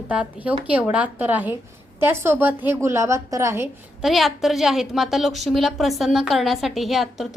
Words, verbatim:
हे केवढा अत्तर आहे, त्यासोबत हे गुलाब अत्तर आहे. तर हे अत्तर जे आहेत माता लक्ष्मीला प्रसन्न करण्यासाठी हे अत्तर